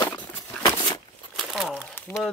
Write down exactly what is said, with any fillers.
Oh, look.